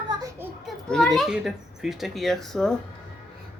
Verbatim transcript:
দেখি এটা ফিশটা কি একশো